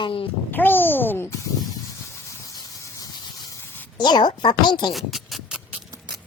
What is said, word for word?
And green. Yellow for painting.